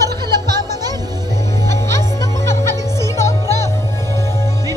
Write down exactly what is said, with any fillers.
Para kalapamangan. At as na